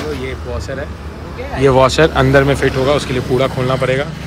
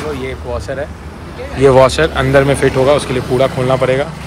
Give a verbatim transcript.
तो ये एक वॉशर है, ये वॉशर अंदर में फिट होगा, उसके लिए पूरा खोलना पड़ेगा।